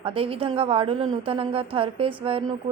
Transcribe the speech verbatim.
అదేవిధంగా వాడులో నూతనంగా third phase వైర్ను